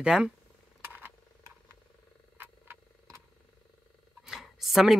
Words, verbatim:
them. Somebody